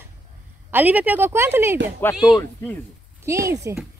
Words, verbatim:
A Lívia pegou quanto, Lívia? quatorze, quinze. quinze?